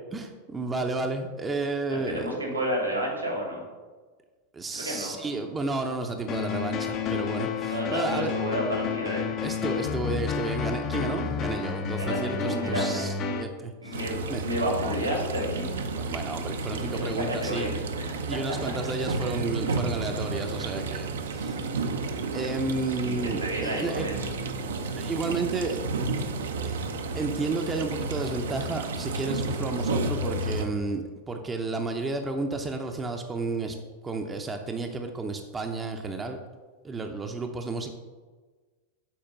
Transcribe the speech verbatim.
Vale, vale. Eh, ¿Tenemos tiempo de la revancha o no? Creo que no. Sí, bueno, no, no nos da tiempo de la revancha, pero bueno. Bueno, a ver, estuvo, estuvo bien, estuvo bien. Gané. ¿Quién ganó? Gané yo. doce aciertos, entonces siete. ¿Me iba a apoyarte aquí? Bueno, hombre, fueron cinco preguntas, sí. Y unas cuantas de ellas fueron, fueron aleatorias, o sea que... Eh, igualmente, entiendo que haya un poquito de desventaja. Si quieres, probamos otro, porque, porque la mayoría de preguntas eran relacionadas con, con... O sea, tenía que ver con España en general. Los grupos de música